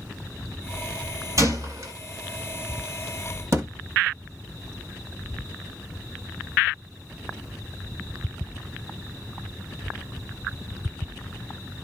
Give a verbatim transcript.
(no speech)